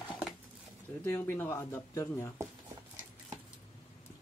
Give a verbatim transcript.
So, ito yung pinaka-adapter niya.